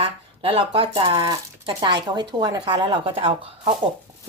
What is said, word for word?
แล้วเราก็จะกระจายเขาให้ทั่วนะคะแล้วเราก็จะเอาเข้าอบ